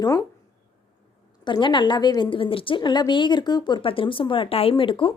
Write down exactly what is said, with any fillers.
பாருங்கள் நல்லாவே வெந்து வந்துருச்சு. நல்லா வேகிறதுக்கு ஒரு பத்து நிமிஷம் போல் டைம் எடுக்கும்.